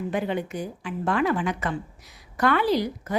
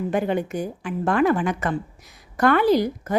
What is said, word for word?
நண்பர்களுக்கு அன்பான வணக்கம். காலில்